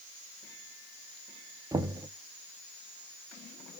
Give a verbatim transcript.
(no speech)